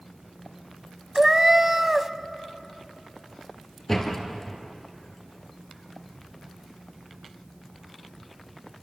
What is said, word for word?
(no speech)